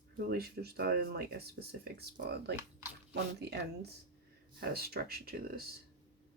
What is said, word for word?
Probably should have started in like a specific spot, like one of the ends had a structure to this.